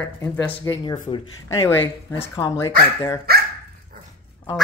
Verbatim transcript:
investigating your food. Anyway, nice calm lake out there.